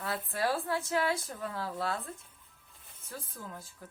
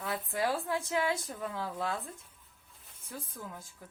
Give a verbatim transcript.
А це означає, що вона влазить в цю сумочку.